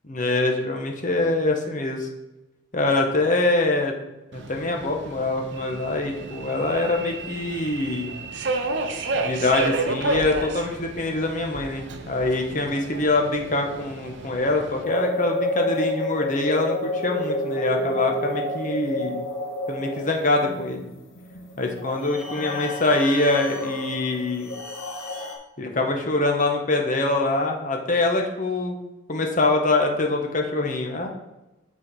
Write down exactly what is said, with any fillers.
É, geralmente é assim mesmo. Cara, até, até minha avó que morava com nós lá, e tipo, ela era meio que de idade assim, e era totalmente dependente da minha mãe, né? Aí tinha vez que ele ia lá brincar com, com ela, só que era aquela brincadeirinha de morder e ela não curtia muito, né? Ela acabava ficando meio que, ficando meio que zangada com ele. Aí quando tipo, minha mãe saía e ele ficava chorando lá no pé dela, lá, até ela tipo, começava a dar a tesão do cachorrinho. Ah,